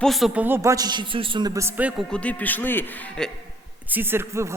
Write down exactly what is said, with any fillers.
Апостол Павло, бачачи цю всю небезпеку, куди пішли ці церкви в